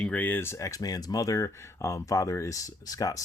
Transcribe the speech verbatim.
Jean Grey is X-Man's mother. Um, father is Scott